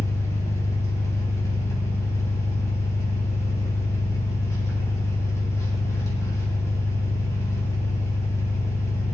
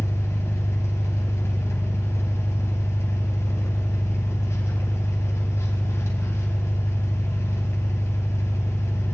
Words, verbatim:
(no speech)